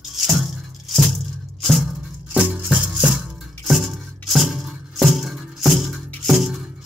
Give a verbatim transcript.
(no speech)